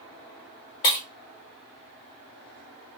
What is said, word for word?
(no speech)